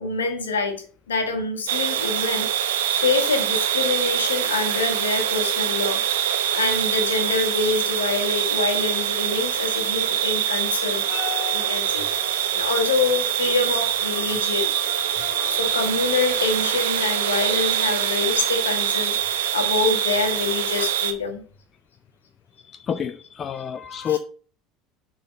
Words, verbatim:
women's rights that a Muslim woman face a discrimination under their personal law, and the gender-based viola- violence remains a significant concern, we can say. And also freedom of religion. So communal tensions and violence have raised a concern about their religious freedom. Okay, uh, so